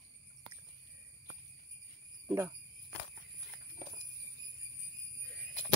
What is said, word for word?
ഉണ്ടോ?